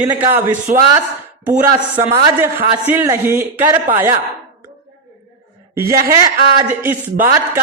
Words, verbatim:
इनका विश्वास पूरा समाज हासिल नहीं कर पाया। यह आज इस बात का